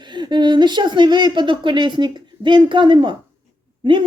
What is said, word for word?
нещасний випадок, колісник, ДНК нема.